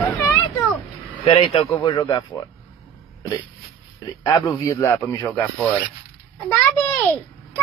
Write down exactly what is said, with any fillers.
medo. Peraí então que eu vou jogar fora. Peraí. Peraí. Abre o vidro lá pra me jogar fora. Dabi!